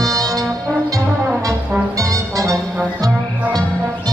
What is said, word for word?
(no speech)